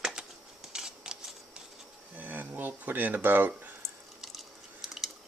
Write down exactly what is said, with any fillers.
And we'll put in about